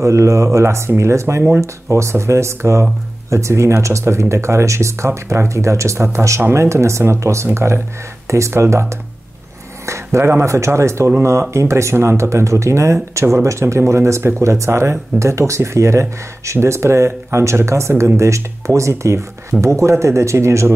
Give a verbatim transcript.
îl, îl asimilezi mai mult, o să vezi că îți vine această vindecare și scapi practic de acest atașament nesănătos în care te-ai scăldat. Draga mea Fecioară, este o lună impresionantă pentru tine, ce vorbește în primul rând despre curățare, detoxifiere și despre a încerca să gândești pozitiv. Bucură-te de cei din jurul